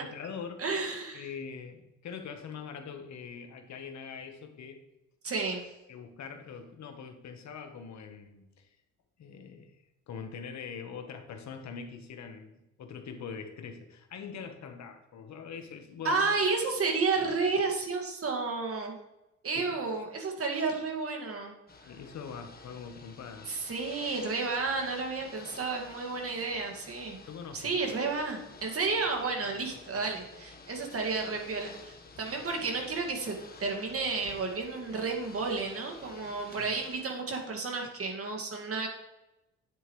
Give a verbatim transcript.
filtrador, eh, creo que va a ser más barato eh, a que alguien haga eso que, Sí, que buscar. eh, No, porque pensaba como en, eh, como en tener eh, otras personas también que hicieran otro tipo de destreza. Alguien que haga stand-up. o sea, Eso es, bueno, ay, eso sería re gracioso. Ew, eso estaría re bueno. eso va, va como trompada. Sí, re va, no lo había pensado, es muy buena idea, sí. Yo conozco. Sí, re va. ¿En serio? Bueno, listo, dale. Eso estaría re piola. También porque no quiero que se termine volviendo un re embole, ¿no? Como por ahí invito a muchas personas que no son nada